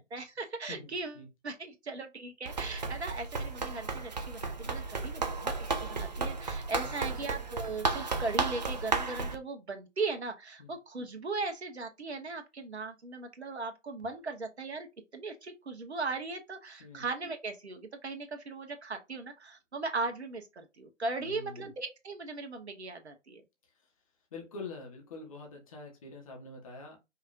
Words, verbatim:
है कि भाई चलो ठीक है, है ना? ऐसे मेरी मम्मी हर चीज़ अच्छी बनाती है, मगर कढ़ी वो बहुत टेस्टी बनाती है। ऐसा है कि आप अ, सिर्फ़ कढ़ी लेके गरम-गरम जब वो बनती है ना, हुँ, वो खुशबू ऐसे जाती है ना आपके नाक में, मतलब आपको मन कर जाता है यार इतनी अच्छी खुशबू आ रही है तो हुँ, खाने में कैसी होगी? तो कहीं न कहीं फिर वो जो खाती हूँ ना, वो मैं आज भी मिस करती हूँ। कढ़ी मतलब हुँ। देखते ही मुझे मेरी मम्मी की याद आती है। बिल्कुल, बिल्कुल, बहुत अच्छा एक्सपीरियंस आपने बताया।